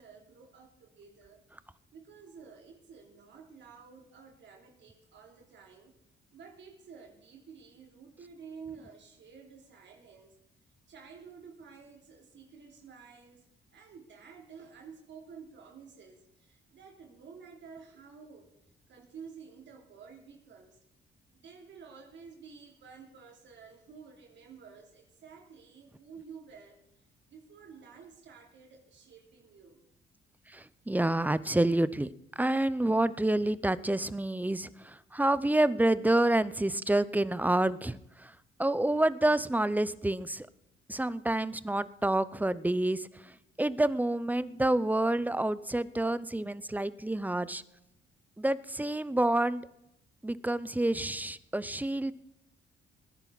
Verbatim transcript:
grow up together because uh, it's uh, not loud or dramatic all the time, but it's uh, deeply rooted in uh, shared silence, childhood fights, secret smiles, and that uh, unspoken promises that no matter how confusing the world becomes, there will always be one person who remembers exactly who you were before life started shaping you. Yeah, absolutely. And what really touches me is how a brother and sister can argue uh, over the smallest things, sometimes not talk for days. At the moment, the world outside turns even slightly harsh. That same bond becomes a, sh- a shield